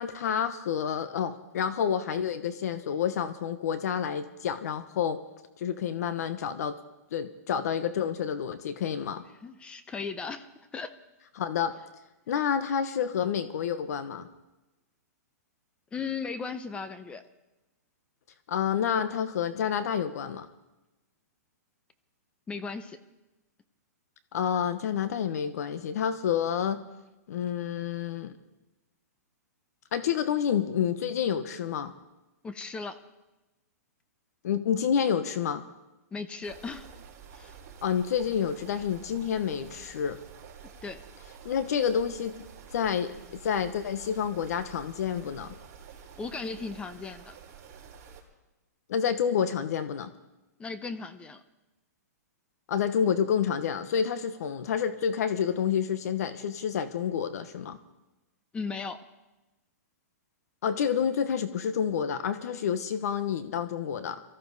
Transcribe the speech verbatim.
它和哦，然后我还有一个线索，我想从国家来讲，然后就是可以慢慢找到，对，找到一个正确的逻辑，可以吗？是可以的。好的，那它是和美国有关吗？嗯，没关系吧？感觉啊、那它和加拿大有关吗？没关系。呃，加拿大也没关系，它和嗯啊，这个东西你你最近有吃吗？我吃了。你你今天有吃吗？没吃。哦，你最近有吃，但是你今天没吃。对。那这个东西在在在西方国家常见不呢？我感觉挺常见的。那在中国常见不呢？那就更常见了。啊，在中国就更常见了，所以它是从它是最开始这个东西是先在是是在中国的是吗？嗯，没有。哦，这个东西最开始不是中国的，而是它是由西方引到中国的。